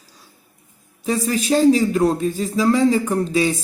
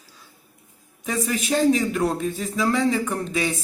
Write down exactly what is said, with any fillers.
Та звичайних дробів зі знаменником десять